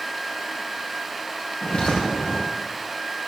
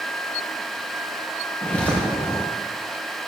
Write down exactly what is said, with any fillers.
(no speech)